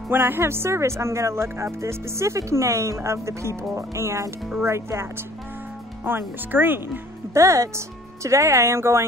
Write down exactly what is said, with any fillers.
When I have service, I'm gonna look up the specific name of the people and write that on your screen. But today I am going